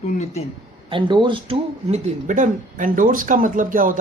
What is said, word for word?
To Nitin. Endorse to Nitin. बेटा endorse का मतलब क्या होता है?